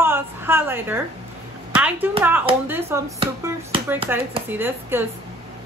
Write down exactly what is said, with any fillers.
gloss highlighter. I do not own this, so I'm super super excited to see this because